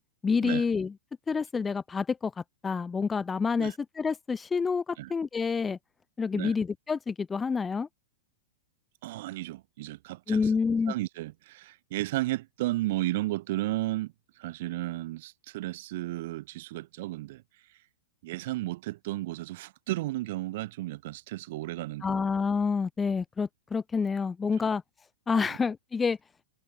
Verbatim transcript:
네. 미리 '스트레스를 내가 받을 것 같다.' 뭔가 네. 나만의 스트레스 신호 네. 같은 게 이렇게 네. 미리 느껴지기도 하나요? 어 아니죠. 이제 음. 갑작스럽게 이제 예상했던 뭐 이런 것들은 사실은 스트레스 지수가 적은데 예상 못했던 곳에서 훅 들어오는 경우가 좀 약간 스트레스가 오래가는 경우 아 네. 그렇 그렇겠네요. 그쵸. 뭔가 아 이게